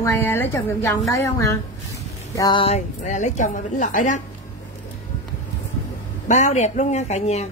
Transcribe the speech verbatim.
Ngoài lấy chồng vòng vòng đây không à? Rồi, lấy chồng mà Vĩnh Lợi đó. Bao đẹp luôn nha cả nhà.